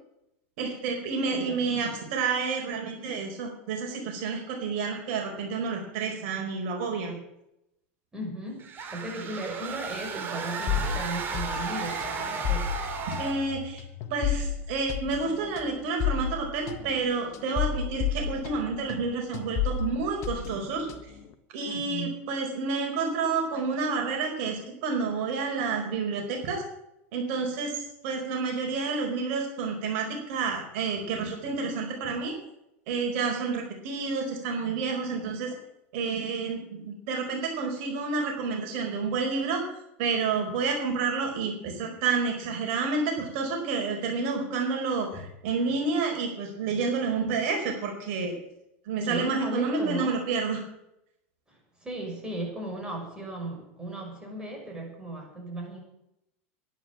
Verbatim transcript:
Este, y me, y me abstrae realmente de esos, de esas situaciones cotidianas que de repente a uno lo estresan y lo agobian. Ujú. O sea que tu lectura es descargar físicamente un libro para papel. Eh, pues eh, me gusta la lectura en formato papel, pero debo admitir que últimamente los libros se han vuelto muy costosos Ujú. y pues me he encontrado con una barrera que es que cuando voy a las bibliotecas, entonces pues la mayoría de los libros con temática eh, que resulta interesante para mí eh, ya son repetidos, ya están muy viejos, entonces eh, de repente consigo una recomendación de un buen libro, pero voy a comprarlo y está tan exageradamente costoso que termino buscándolo en línea y pues leyéndolo en un P D F porque me sale Sí, más también es económico y no me como, lo pierdo. sí, sí, es como una opción, una opción B, pero es como bastante más